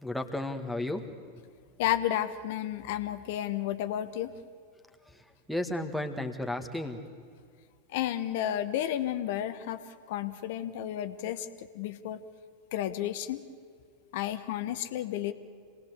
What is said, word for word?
Good afternoon. How are you? Yeah, good afternoon. I'm okay. And what about you? Yes, I'm fine. Thanks for asking. And uh, do you remember how confident we were just before graduation? I honestly believe.